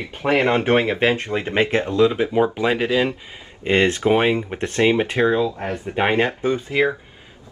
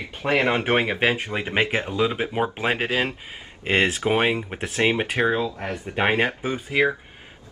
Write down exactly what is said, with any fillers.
plan on doing eventually to make it a little bit more blended in is going with the same material as the dinette booth here.